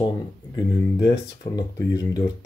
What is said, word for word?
son gününde sıfır nokta yirmi dört